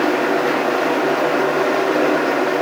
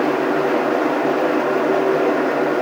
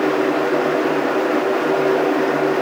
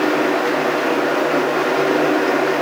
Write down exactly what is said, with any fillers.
(no speech)